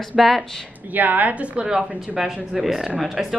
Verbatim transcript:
batch. Yeah, I had to split it off in two batches because it was yeah. too much. I still